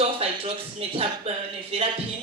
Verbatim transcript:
of hydroxymethamphetamine